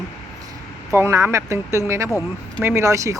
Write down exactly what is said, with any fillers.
ฟองน้ำแบบตึงๆเลยนะผมไม่มีรอยฉีก